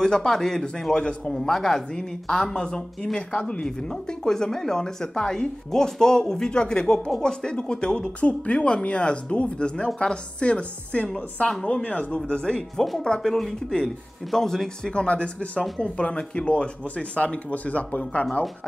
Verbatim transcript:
Dois aparelhos em lojas como Magazine, Amazon e Mercado Livre. Não tem coisa melhor, né? Você tá aí, gostou, o vídeo agregou, pô, gostei do conteúdo, supriu as minhas dúvidas, né? O cara sanou minhas dúvidas aí, vou comprar pelo link dele. Então os links ficam na descrição, comprando aqui, lógico, vocês sabem que vocês apoiam o canal.